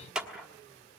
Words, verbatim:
(no speech)